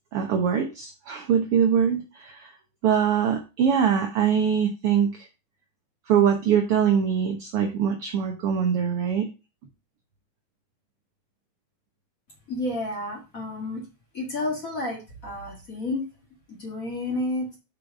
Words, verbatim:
uh, awards would be the word. But yeah, I think for what you're telling me, it's like much more common there, right? Yeah, um, it's also like a thing doing it